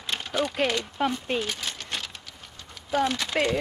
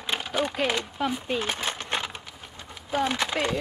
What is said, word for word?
Okay, bumpy. Bumpy.